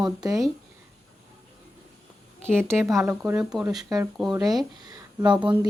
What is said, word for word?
মধ্যেই কেটে ভালো করে পরিষ্কার করে লবণ দিয়ে